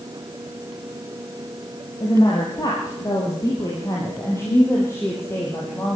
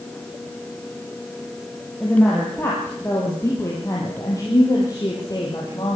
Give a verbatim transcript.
As a matter of fact, Belle was deeply offended, and she knew that if she had stayed much longer,